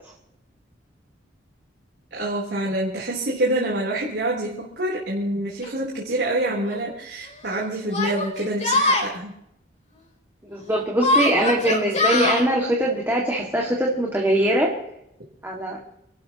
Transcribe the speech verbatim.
اه فعلا تحسي كده لما الواحد بيقعد يفكر ان في خطط كتيرة قوي عمالة تعدي في دماغه كده نفسه يحققها. بالظبط. بصي انا بالنسبه لي انا الخطط بتاعتي حاساها خطط متغيره على